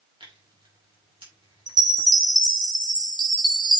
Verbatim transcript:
(no speech)